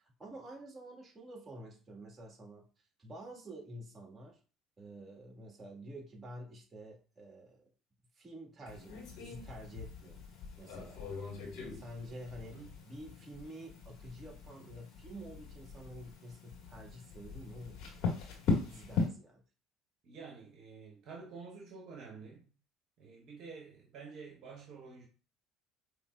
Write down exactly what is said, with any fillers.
Ama aynı zamanda şunu da sormak istiyorum mesela sana. Bazı insanlar e, mesela diyor ki ben işte e, film tercih ediyorum, dizi tercih etmiyorum Uh, mesela. follow on take two. Sence hani bir filmi akıcı yapan ya da film olduğu için insanların gitmesini tercih sebebi ne olur? Diziden ziyade. Yani e, tabii konusu çok önemli. E, bir de bence başrol oyuncu